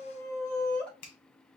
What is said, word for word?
(no speech)